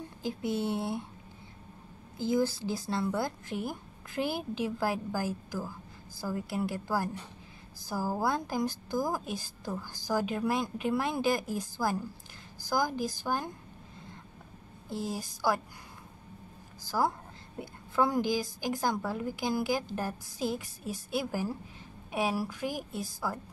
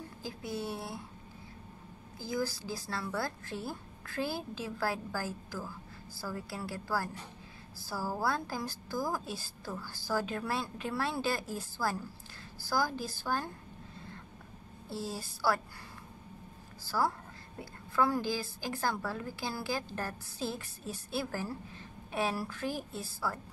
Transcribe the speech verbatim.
if we use this number three, three divided by two, so we can get one. So one times two is two, so the remain remainder is one. So this one is odd. So from this example we can get that six is even and three is odd.